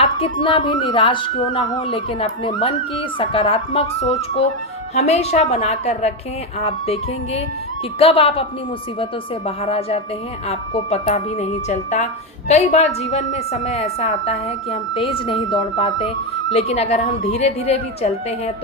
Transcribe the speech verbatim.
आप कितना भी निराश क्यों ना हो, लेकिन अपने मन की सकारात्मक सोच को हमेशा बनाकर रखें। आप देखेंगे कि कब आप अपनी मुसीबतों से बाहर आ जाते हैं, आपको पता भी नहीं चलता। कई बार जीवन में समय ऐसा आता है कि हम तेज नहीं दौड़ पाते, लेकिन अगर हम धीरे धीरे भी चलते हैं तो